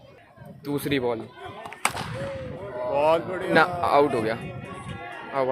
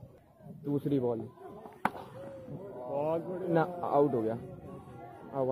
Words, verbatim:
दूसरी बॉल बहुत बढ़िया ना, आउट हो गया।